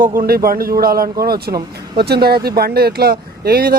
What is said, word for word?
పోకుండా బండి చూడాలనుకొని వచ్చినాం. వచ్చిన తర్వాత ఈ బండి ఎట్లా ఏ విధంగా